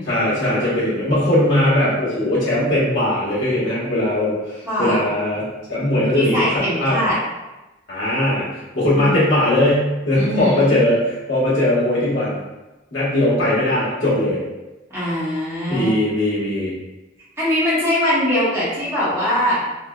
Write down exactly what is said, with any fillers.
ใช่ใช่จะเป็นอย่างนั้นบางคนมาแบบโอ้โหแชมป์เต็มบ่าเลยก็เห็นนะเวลาเราเวลาค่ะแชมป์มวยเขาจะมีที่ใส่เข็มขัดภาพขัดอ่าบางคนมาเต็มบ่าเลยเอออืพอมาเจอมพอมาเจอมวยที่แบบนัดเดียวไปไม่ได้จบเลยอ่ามีมีมีอันนี้มันใช่วันเดียวกับที่แบบว่า